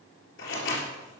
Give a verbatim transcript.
(no speech)